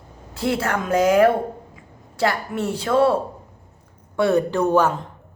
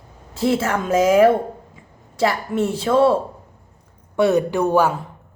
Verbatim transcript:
ที่ทำแล้วจะมีโชคเปิดดวง